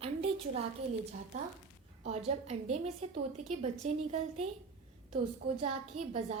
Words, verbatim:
अंडे चुरा के ले जाता और जब अंडे में से तोते के बच्चे निकलते तो उसको जाके बाजार